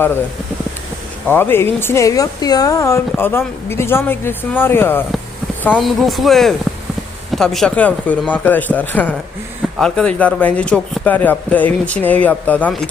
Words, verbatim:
vardı. Abi evin içine ev yaptı ya. Abi, adam bir de cam eklesin var ya. Sunrooflu ev. Tabi şaka yapıyorum arkadaşlar. Arkadaşlar bence çok süper yaptı. Evin içine ev yaptı adam.